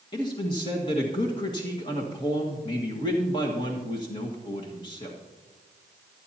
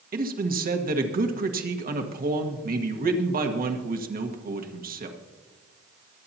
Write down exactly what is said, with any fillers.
It has been said that a good critique on a poem may be written by one who is no poet himself.